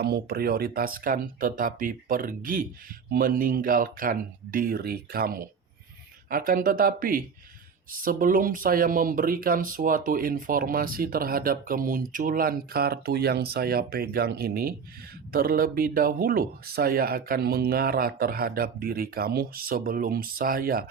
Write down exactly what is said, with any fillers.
kamu prioritaskan, tetapi pergi meninggalkan diri kamu. Akan tetapi, sebelum saya memberikan suatu informasi terhadap kemunculan kartu yang saya pegang ini, terlebih dahulu saya akan mengarah terhadap diri kamu sebelum saya